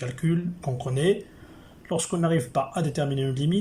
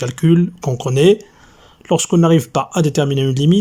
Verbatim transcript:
calcul qu'on connaît. Lorsqu'on n'arrive pas à déterminer une limite,